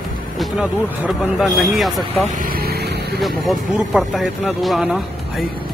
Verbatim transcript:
इतना दूर हर बंदा नहीं आ सकता क्योंकि बहुत दूर पड़ता है इतना दूर आना भाई।